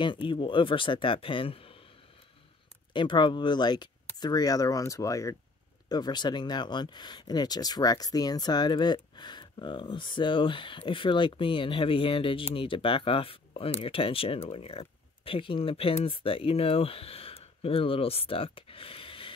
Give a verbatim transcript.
you will overset that pin. And probably like three other ones while you're oversetting that one. And it just wrecks the inside of it. Uh, so if you're like me and heavy-handed, you need to back off on your tension when you're picking the pins that you know are a little stuck.